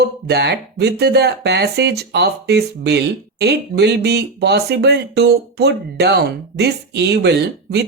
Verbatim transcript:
hope that with the passage of this bill, it will be possible to put down this evil with